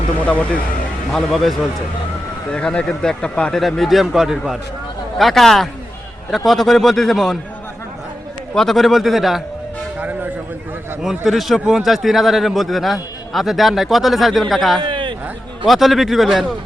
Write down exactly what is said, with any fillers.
কিন্তু মোটামুটি ভালোভাবে চলছে। তো এখানে কিন্তু একটা পাট, এটা মিডিয়াম কোয়ালিটির পাট। কাকা এটা কত করে বলতেছে মন? কত করে বলতেছে এটা? উনত্রিশশো পঞ্চাশ তিন হাজার এরকম বলতেছে না? আপনি দেন নাই, কত হলে ছাড় দেবেন কাকা? কত হলে বিক্রি করবেন?